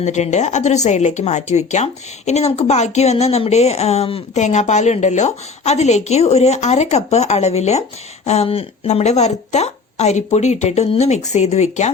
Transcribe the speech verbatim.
വന്നിട്ടുണ്ട്, അതൊരു സൈഡിലേക്ക് മാറ്റി വെക്കാം. ഇനി നമുക്ക് ബാക്കി വന്ന നമ്മുടെ തേങ്ങാപ്പാലുണ്ടല്ലോ അതിലേക്ക് ഒരു അര കപ്പ് അളവില് നമ്മുടെ വറുത്ത അരിപ്പൊടി ഇട്ടിട്ട് ഒന്ന് മിക്സ് ചെയ്ത് വെക്കാം.